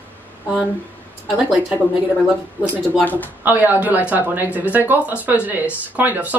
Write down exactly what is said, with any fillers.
Um, I like like Type O Negative. I love listening to Black. Oh yeah, I do like Type O Negative. Is that goth? I suppose it is. Kind of.